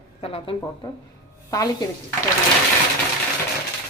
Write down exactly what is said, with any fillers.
எல்லாத்தையும் போட்டு தாளிக்கிறதுக்கு